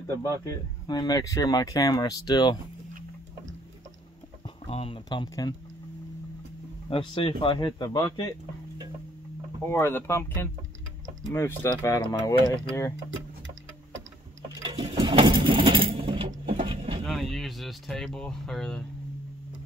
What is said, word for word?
The bucket. Let me make sure my camera is still on the pumpkin. Let's see if I hit the bucket or the pumpkin. Move stuff out of my way here. I'm gonna use this table or the